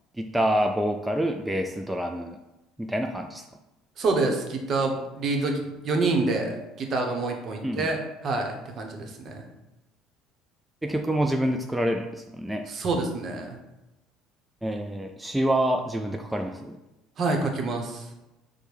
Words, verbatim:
ギター、ボーカル、ベース、ドラムみたいな感じですか？そうです。ギター、リードよにんでギターがもういっぽんいて、うん、はいって感じですね。で、曲も自分で作られるんですもんね。そうですね。えー、詩は自分で書かれます？はい、書きます。